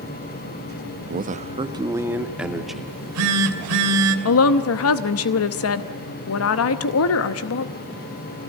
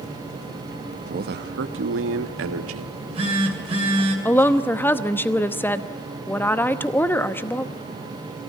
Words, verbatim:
With a Herculean energy. Alone with her husband, she would have said, "What ought I to order, Archibald?"